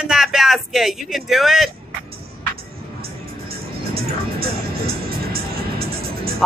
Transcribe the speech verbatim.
in that basket. You can do it.